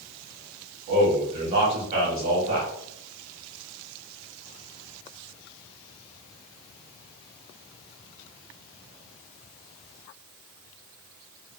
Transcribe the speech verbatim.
Oh, they're not as bad as all that.